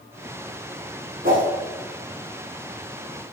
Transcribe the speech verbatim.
(no speech)